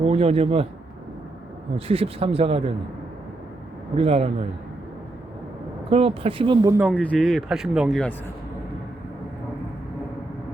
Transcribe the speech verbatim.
오 년이면 칠십삼 세가 되는 우리나라 나이. 그럼 팔십은 못 넘기지. 팔십 넘기겠어.